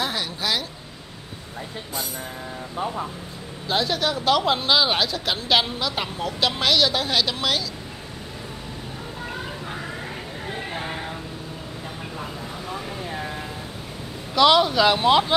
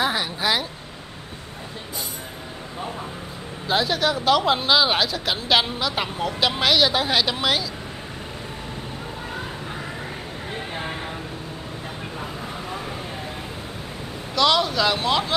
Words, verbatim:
hàng tháng. Lãi suất mình tốt không? Lãi suất tốt anh, nó lãi suất cạnh tranh nó tầm một trăm mấy cho tới hai trăm mấy. Có Gmod